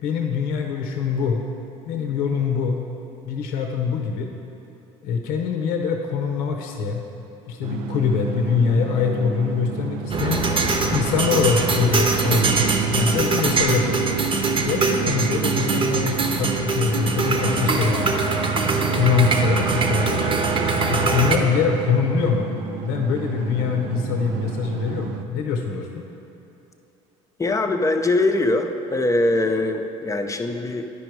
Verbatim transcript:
benim dünya görüşüm bu, benim yolum bu, gidişatım bu gibi e, kendini bir yerlere konumlamak isteyen, işte bir kulübe, bir dünyaya ait olduğunu göstermek isteyen insanlar olarak bunlar bir yere konumluyor mu? Ben böyle bir dünyanın insanıyım mesajı veriyor mu? Ne diyorsun dostum? Ya abi bence veriyor. Ee, yani şimdi